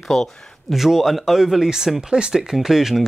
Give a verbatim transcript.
people draw an overly simplistic conclusion and